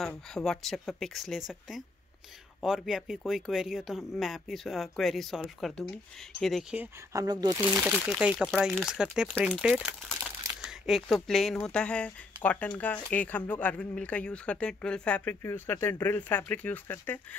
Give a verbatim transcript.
WhatsApp पर pics ले सकते हैं। और भी आपकी कोई क्वेरी हो तो हम मैं आपकी क्वेरी सॉल्व कर दूँगी। ये देखिए हम लोग दो तीन तरीके का ही कपड़ा यूज़ करते हैं प्रिंटेड। एक तो प्लेन होता है कॉटन का, एक हम लोग अरविंद मिल का यूज़ करते हैं, ट्विल फैब्रिक यूज़ करते हैं, ड्रिल फैब्रिक यूज़ करते हैं।